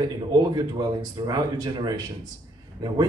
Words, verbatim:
in all of your dwellings throughout your generations. Now when